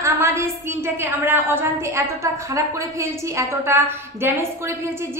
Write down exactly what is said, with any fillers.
আমাদের স্কিনটাকে আমরা অজান্তে এতটা খারাপ করে ফেলছি, এতটা ড্যামেজ করে ফেলছি যে